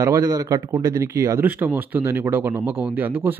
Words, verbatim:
దర్వాజా ద్వారా కట్టుకుంటే దీనికి అదృష్టం వస్తుందని కూడా ఒక నమ్మకం ఉంది. అందుకోసం